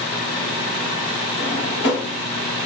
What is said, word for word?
(no speech)